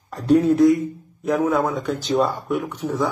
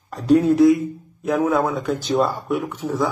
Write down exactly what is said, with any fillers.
addini dai ya nuna mana kan cewa akwai lokacin da za